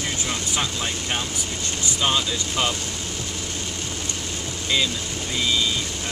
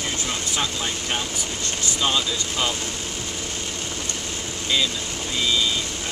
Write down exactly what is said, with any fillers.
huge amount of satellite camps which started up in the